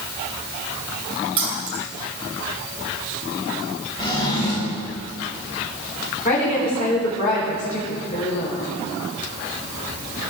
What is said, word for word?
Try to get the side of the bride next to you very low.